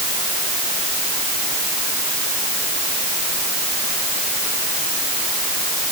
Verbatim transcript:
(no speech)